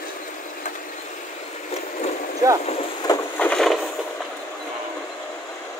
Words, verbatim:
자.